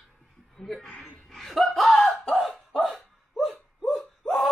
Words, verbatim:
Okay.